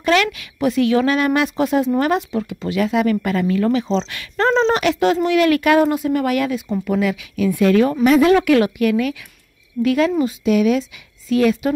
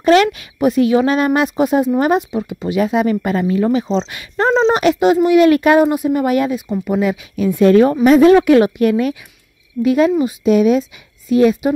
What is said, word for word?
creen? Pues si yo nada más cosas nuevas, porque pues ya saben, para mí lo mejor. No, no, no, esto es muy delicado, no se me vaya a descomponer. ¿En serio? ¿Más de lo que lo tiene? Díganme ustedes si esto